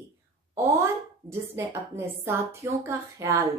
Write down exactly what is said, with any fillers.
और जिसने अपने साथियों का ख्याल